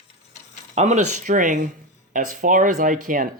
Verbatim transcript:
I'm going to string as far as I can